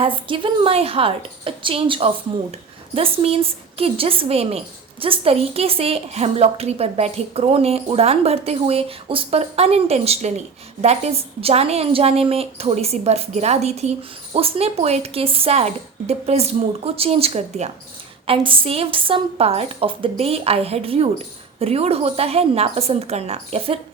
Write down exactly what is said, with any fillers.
has given my heart a change of mood. This means कि जिस वे में, जिस तरीके से हेमलॉक ट्री पर बैठे क्रो ने उड़ान भरते हुए उस पर अनइंटेंशनली, दैट इज़ जाने अनजाने में थोड़ी सी बर्फ़ गिरा दी थी, उसने पोएट के सैड डिप्रेस्ड मूड को चेंज कर दिया. And saved some part of the day I had rude. Rude होता है नापसंद करना या फिर